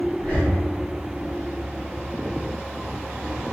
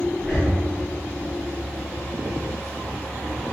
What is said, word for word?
(no speech)